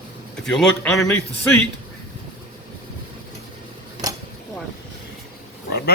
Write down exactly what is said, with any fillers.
if you look underneath the seat,